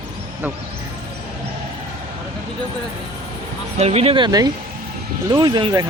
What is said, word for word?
video করে দেয় loose দেখা